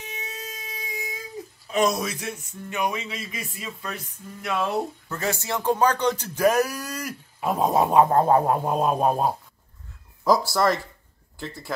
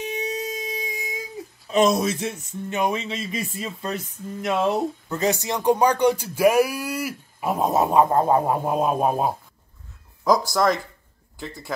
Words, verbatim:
Oh, is it snowing? Are you gonna see your first snow? We're gonna see Uncle Marco today. Oh, sorry. Kick the cat.